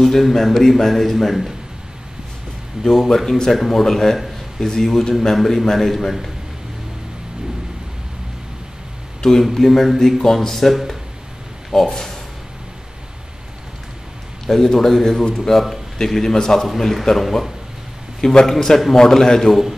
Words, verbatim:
used in memory management, जो working set model है is used in memory management to implement the concept of, ये थोड़ा ही review हो चुका है, आप देख लीजिए, मैं साथ उसमें लिखता रहूँगा कि वर्किंग सेट मॉडल है जो